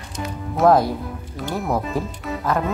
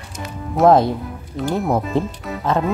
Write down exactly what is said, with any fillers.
Wah, ini mobil army